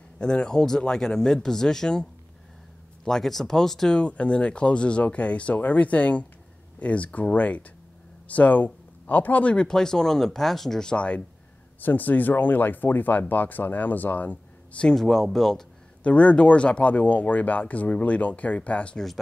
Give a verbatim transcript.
and then it holds it like at a mid position, like it's supposed to, and then it closes okay. So everything is great. So I'll probably replace the one on the passenger side, since these are only like forty-five bucks on Amazon. Seems well built. The rear doors I probably won't worry about because we really don't carry passengers back.